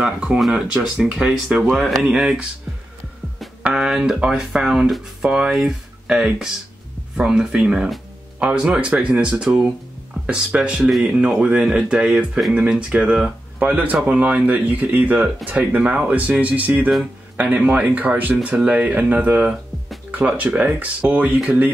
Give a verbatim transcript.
that corner just in case there were any eggs. And I found five eggs from the female. I was not expecting this at all, especially not within a day of putting them in together. But I looked up online that you could either take them out as soon as you see them, and it might encourage them to lay another clutch of eggs, or you could leave